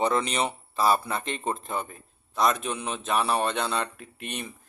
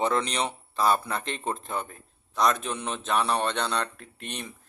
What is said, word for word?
করণীয় তা আপনাকেই করতে হবে। তার জন্য জানা অজানা টিম